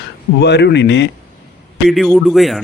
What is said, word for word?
വരുണിനെ പിടികൂടുകയാണ്.